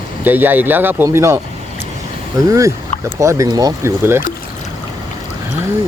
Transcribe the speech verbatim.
ใหญ่ๆอีกแล้วครับผมพี่น้องเฮ้ยจะพอดึงมองปิวไปเลย